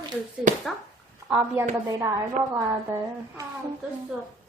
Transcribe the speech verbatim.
줄 수 있어? 아 미안, 나 내일 알바 가야 돼. 아 어쩔 수 없어.